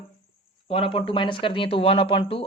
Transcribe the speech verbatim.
one upon two minus कर दिए तो वन अपॉन टू